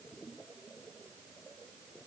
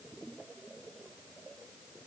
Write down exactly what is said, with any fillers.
(no speech)